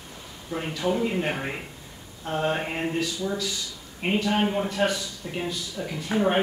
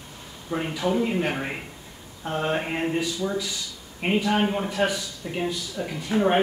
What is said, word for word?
running totally in memory. Uh, and this works anytime you want to test against a containerized